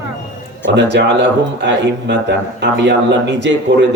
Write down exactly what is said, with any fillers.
ওয়াজালাহুম আইম্মাতান, আমি আল্লাহ নিজে করে